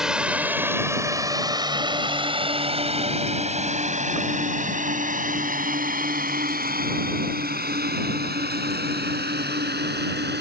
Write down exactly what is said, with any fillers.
(no speech)